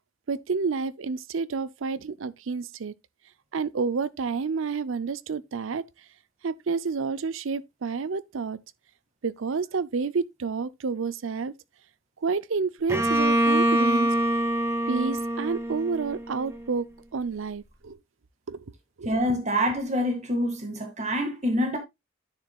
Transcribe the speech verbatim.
within life instead of fighting against it. And over time, I have understood that happiness is also shaped by our thoughts because the way we talk to ourselves quietly influences our confidence, peace, and overall outlook on life. Yes, that is very true since a kind inner